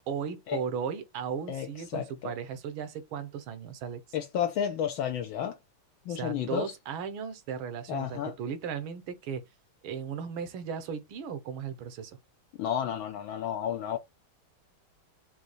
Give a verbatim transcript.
Hoy E- por hoy aún sigue con su Exacto. pareja. Eso ya hace cuántos años, Alex. Esto hace dos años ya. O Dos sea, dos añitos. años de relación. O sea, que Ajá. tú literalmente que en unos meses ya soy tío, ¿o cómo es el proceso? No, no, no, no, no, no, aún no.